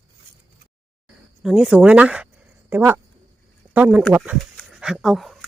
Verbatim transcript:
ตอนนี้สูงเลยนะแต่ว่าต้นมันอวบหักเอา